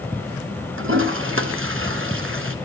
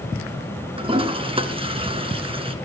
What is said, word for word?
(no speech)